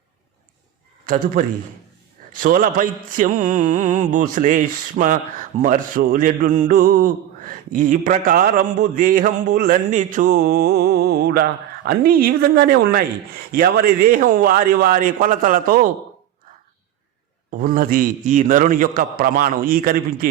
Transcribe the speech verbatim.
తదుపరి సోలపైత్యంబు శ్లేష్మ మర్సూల్యుడుండు ఈ ప్రకారంబు దేహంబులన్నీ చూడ. అన్నీ ఈ విధంగానే ఉన్నాయి. ఎవరి దేహం వారి వారి కొలతలతో ఉన్నది ఈ నరుని యొక్క ప్రమాణం. ఈ కనిపించే